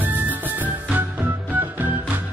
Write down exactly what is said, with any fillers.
(no speech)